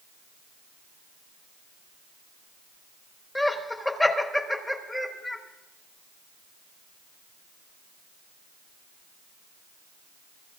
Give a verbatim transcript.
(no speech)